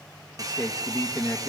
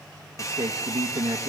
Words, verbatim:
It takes to be connected.